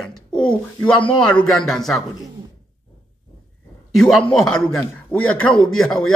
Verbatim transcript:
Oh, you are more arrogant than Sarkodie. You are more arrogant. We are can't be how we